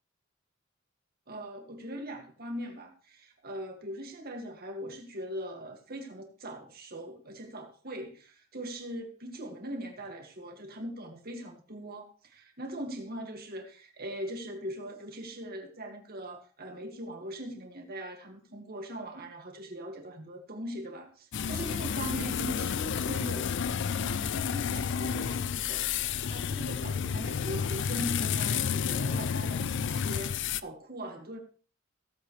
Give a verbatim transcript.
呃，我觉得有两个方面吧，呃，比如说现在的小孩，我是觉得非常的早熟，而且早会，就是比起我们那个年代来说，就他们懂得非常的多。那这种情况就是，诶，就是比如说，尤其是在那个呃媒体网络盛行的年代啊，他们通过上网啊，然后就是了解到很多的东西，对吧？但是另一方面，他们有很多跑酷啊，很多